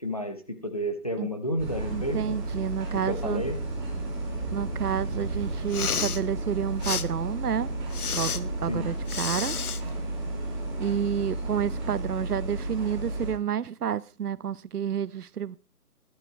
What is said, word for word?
Que mais que poderia Você tem En alguma dúvida a respeito entendi. No do que eu caso falei? no caso, a gente estabeleceria um padrão, né, logo agora de cara. E com esse padrão já definido, seria mais fácil, né, conseguir redistrib